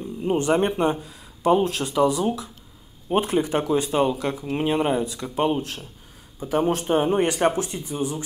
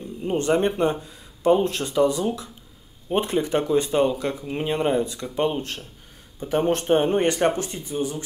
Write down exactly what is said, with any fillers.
ну, заметно получше стал звук. Отклик такой стал, как мне нравится, как получше. Потому что, ну, если опустить звук